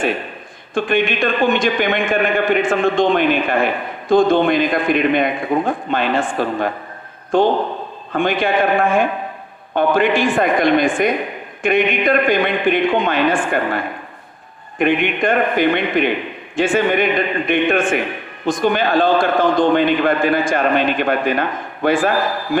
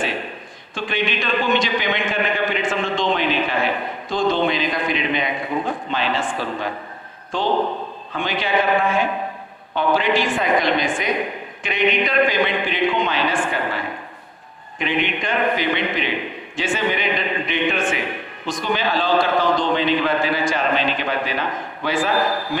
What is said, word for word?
तो क्रेडिटर को मुझे पेमेंट करने का पीरियड समझो दो महीने का है, तो दो महीने का पीरियड में क्या करूँगा, माइनस करूँगा। तो हमें क्या करना है, ऑपरेटिंग साइकिल में से क्रेडिटर पेमेंट पीरियड को माइनस करना है। क्रेडिटर पेमेंट पीरियड जैसे मेरे डेटर से उसको मैं अलाउ करता हूँ दो महीने के बाद देना, चार महीने के बाद देना, वैसा